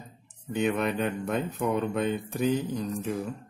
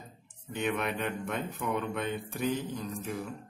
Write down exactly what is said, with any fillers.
divided by four by three into